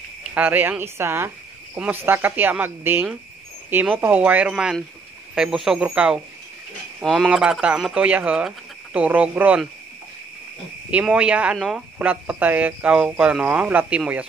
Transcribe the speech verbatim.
Ari ang isa. Kumusta ka tiya magding? Imo pa huway man. Kay busog rukaw. O mga bata mo to ya ha. Turog ron. Imo ya ano, hulat patay kaw ko ano, hulati mo ya